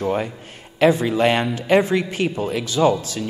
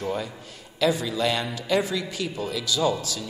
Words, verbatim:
joy. Every land, every people exults in